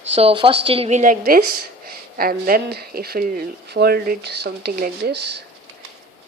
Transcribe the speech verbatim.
So first it will be like this, and then if we'll fold it something like this,